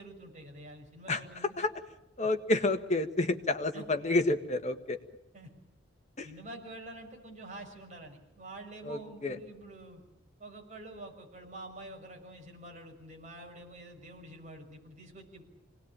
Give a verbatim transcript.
జరుగుతుంటాయి కదా! అవి సినిమాకెళ్ళినప్పుడు ఓకే. ఓకే. చి చాలా స్ ఫన్నీగా చెప్పారు. ఓకే. సినిమాకి వెళ్ళాలంటే కొంచెం హాస్యం ఉండాలని. వాళ్ళేమో ఓకే. ఇప్పుడు ఒక్కొక్కళ్ళు ఒక్కొక్కళ్ళు మా అమ్మాయి ఒక రకమైన సినిమాలు అడుగుతుంది. మా ఆవిడేమో ఏదో దేవుడి సినిమా అడుగుతుంది. ఇప్పుడు తీసుకొచ్చి